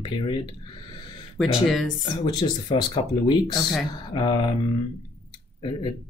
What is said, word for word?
period. Which uh, is? Uh, which is the first couple of weeks. Okay. Um, it,